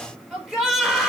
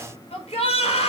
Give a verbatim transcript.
Oh, God!